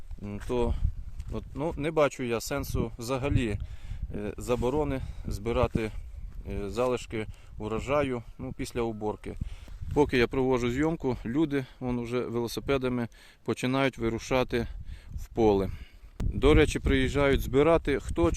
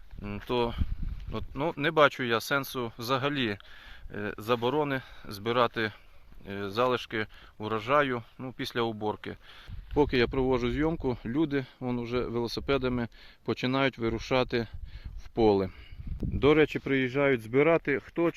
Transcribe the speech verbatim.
то ну, не бачу я сенсу взагалі заборони збирати залишки урожаю ну, після уборки. Поки я проводжу зйомку, люди вон вже велосипедами починають вирушати в поле. До речі, приїжджають збирати хто